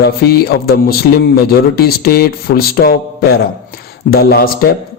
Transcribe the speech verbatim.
Geography of the Muslim majority state, full stop, para. The last step,